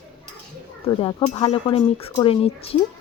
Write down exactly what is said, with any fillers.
তো দেখো ভালো করে মিক্স করে নিচ্ছি।